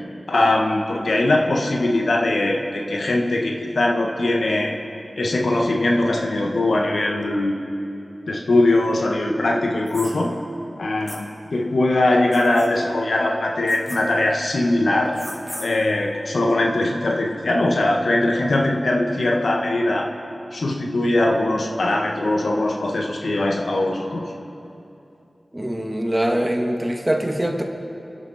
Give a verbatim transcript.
Um, porque hay la posibilidad de, de que gente que quizá no tiene ese conocimiento que has tenido tú a nivel de estudios o a nivel práctico incluso, uh, que pueda llegar a desarrollar una, una tarea similar eh, solo con la inteligencia artificial. O sea, que la inteligencia artificial en cierta medida sustituye algunos parámetros o algunos procesos que lleváis a cabo vosotros. La inteligencia artificial